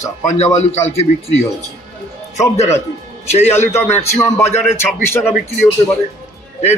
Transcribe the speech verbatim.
পাঞ্জাব আলু কালকে বিক্রি হয়েছে সব জায়গাতেই, সেই আলুটা ম্যাক্সিমাম বাজারে ছাব্বিশ টাকা বিক্রি হতে পারে।